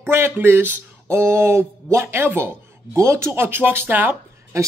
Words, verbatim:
brake list or whatever. Go to a truck stop and